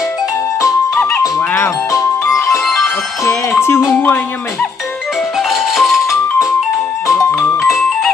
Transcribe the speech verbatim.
Wow. Ok, chiêu hua hua anh em mình.